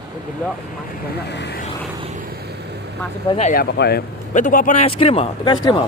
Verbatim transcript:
Delok masih banyak. Masih banyak ya pokoknya. Itu kok apa es krim ah? Itu es krim ah?